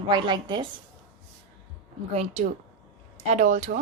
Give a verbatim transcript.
right like this. I'm going to add all tone.